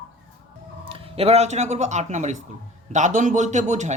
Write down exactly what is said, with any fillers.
এবার আলোচনা করব আট নম্বর স্কুল। দাদন বলতে বোঝায়